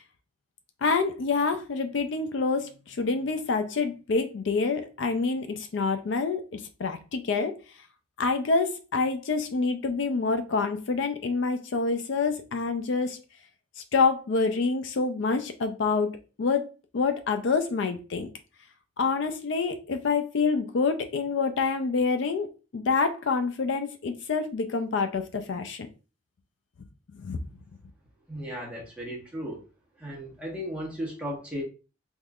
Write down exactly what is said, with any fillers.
And yeah, repeating clothes shouldn't be such a big deal. I mean, it's normal, it's practical. I guess I just need to be more confident in my choices and just stop worrying so much about what what others might think. Honestly, if I feel good in what I am wearing, that confidence itself become part of the fashion. Yeah, that's very true. And I think once you stop chasing